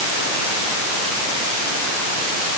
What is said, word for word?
(no speech)